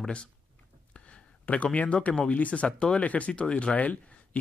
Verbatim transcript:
hombres. Recomiendo que movilices a todo el ejército de Israel